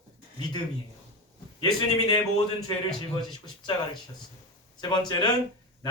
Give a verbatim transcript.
믿음이에요. 예수님이 내 모든 죄를 짊어지시고 십자가를 지셨어요. 세 번째는